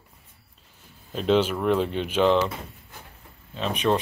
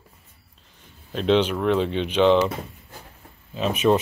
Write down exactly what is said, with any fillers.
It does a really good job. I'm sure